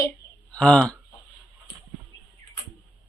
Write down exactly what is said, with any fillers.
हाँ